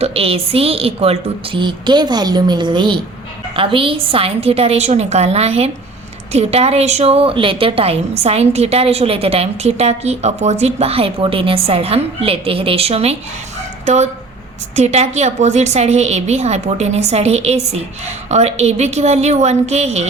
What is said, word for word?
तो ए सी equal to three के value मिल गई। अभी साइन थीटा रेशो निकालना है। थीटा रेशो लेते टाइम साइन थीटा रेशो लेते टाइम थीटा की अपोजिट व हाइपोटेनियस साइड हम लेते हैं रेशो में। तो थीटा की अपोजिट साइड है ए बी, हाइपोटेनियस साइड है ए सी, और ए बी की वैल्यू वन के है